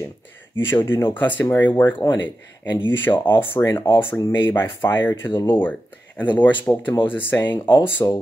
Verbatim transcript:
You shall do no customary work on it, and you shall offer an offering made by fire to the Lord. And the Lord spoke to Moses, saying, Also